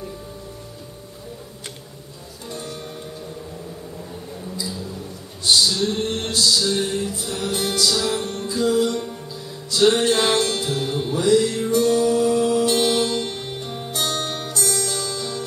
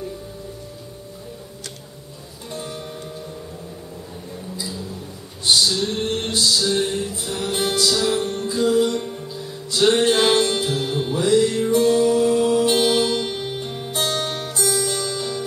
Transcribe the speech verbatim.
是谁在唱歌？这样的微弱。